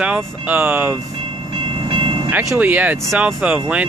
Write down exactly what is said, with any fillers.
south of, actually, yeah, it's south of Land